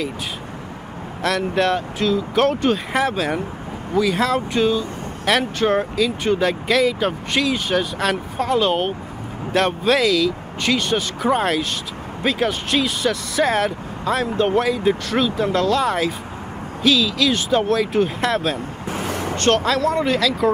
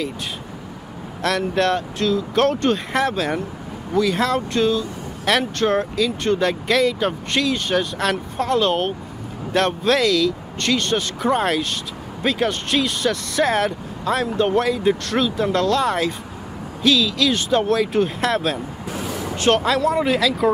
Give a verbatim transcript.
And uh, to go to heaven, we have to enter into the gate of Jesus and follow the way Jesus Christ, because Jesus said, I'm the way, the truth, and the life. He is the way to heaven. So I wanted to encourage